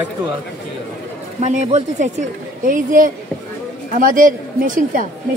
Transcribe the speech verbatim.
মানে বলতে চাইছি এই যে আমাদের মেশিনটা